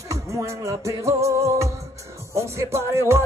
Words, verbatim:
moins l'apéro, on serait pas les rois.